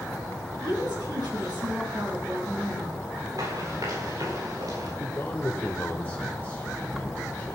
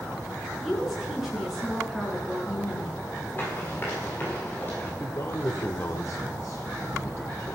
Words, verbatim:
You just came to me a small power building now. Be gone with your nonsense.